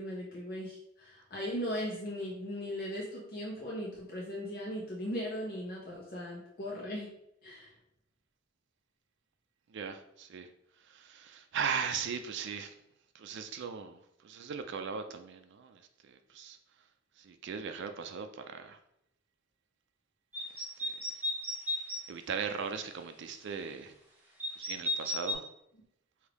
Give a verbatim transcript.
De que, güey, ahí no es ni, ni le des tu tiempo, ni tu presencia, ni tu dinero, ni nada. O sea, corre. Ya, sí. Ah, sí, pues sí. Pues es lo, pues es de lo que hablaba también, ¿no? Este, pues, si quieres viajar al pasado para, este, evitar errores que cometiste, pues sí, en el pasado,